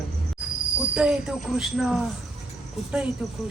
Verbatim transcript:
कुठं आहे तो कृष्ण, कुठं आहे तो कृष्ण?